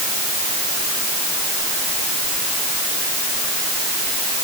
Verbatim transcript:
(no speech)